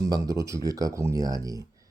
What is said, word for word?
방도로 죽일까 궁리하니